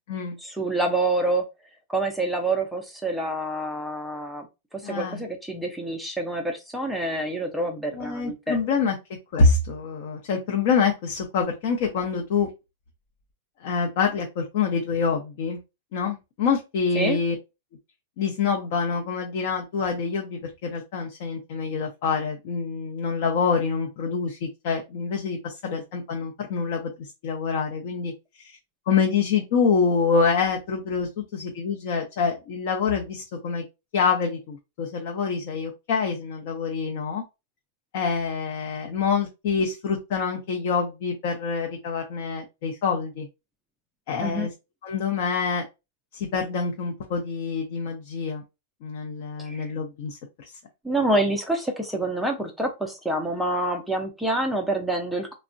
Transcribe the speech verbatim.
Mh. Sul lavoro, come se il lavoro fosse la fosse Eh. qualcosa che ci definisce come persone, io lo trovo Eh, il aberrante. problema è che è questo, cioè il problema è questo qua, perché anche quando tu, ehm, parli a qualcuno dei tuoi hobby, no, Sì? molti li snobbano, come a dire: "Ah, tu hai degli hobby perché in realtà non c'è niente meglio da fare, mhmm, non lavori, non produci, cioè invece di passare il tempo a non far nulla potresti lavorare". Quindi, come dici tu, è proprio tutto si riduce, cioè il lavoro è visto come chiave di tutto. Se lavori sei okay, se non lavori no. Ehm, molti sfruttano anche gli hobby per ricavarne dei soldi. Ehm, Mh-mh. secondo me si perde anche un po' di di magia nel nell'hobby in sé per sé. No, il discorso è che secondo me purtroppo stiamo, ma pian piano perdendo il c